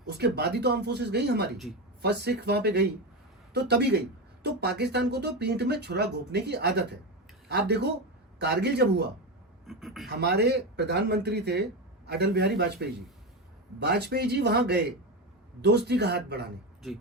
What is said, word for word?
उसके बाद ही तो आर्म फोर्सेस गई हमारी जी, फर्स्ट सिख वहां पे गई तो तभी गई। तो पाकिस्तान को तो पीठ में छुरा घोंपने की आदत है। आप देखो कारगिल जब हुआ, हमारे प्रधानमंत्री थे अटल बिहारी वाजपेयी जी, वाजपेयी जी वहां गए दोस्ती का हाथ बढ़ाने जी,